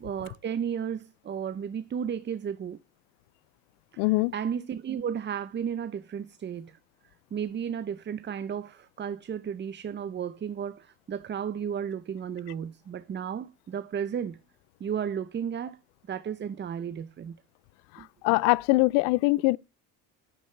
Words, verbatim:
uh, ten years or maybe two decades ago, Mm-hmm. any city would have been in a different state, maybe in a different kind of culture, tradition, or working, or the crowd you are looking on the roads. But now, the present you are looking at, that is entirely different. Uh, absolutely. I think you